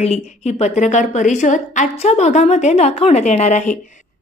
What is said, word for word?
ही पत्रकार परिषद आजच्या भागामध्ये दाखवण्यात येणार आहे.